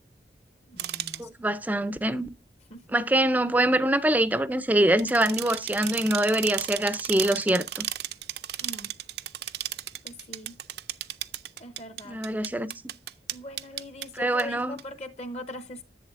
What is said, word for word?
Uf, bastante. Más que no pueden ver una peleita porque enseguida se van divorciando y no debería ser así, lo cierto. Mm, pues sí, es verdad. No debería ser así. Bueno, Lidis, yo Pero te dejo bueno, porque tengo otras